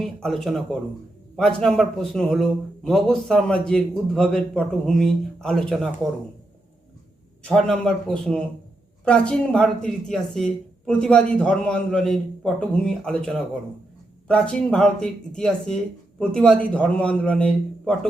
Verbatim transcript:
আলোচনা করো। পাঁচ নম্বর প্রশ্ন হলো মগধ সাম্রাজ্যের উদ্ভবের পটভূমি আলোচনা করো। ছ নম্বর প্রশ্ন প্রাচীন ভারতের ইতিহাসে প্রতিবাদী ধর্ম আন্দোলনের পটভূমি আলোচনা করো। প্রাচীন ভারতের ইতিহাসে প্রতিবাদী ধর্ম আন্দোলনের পট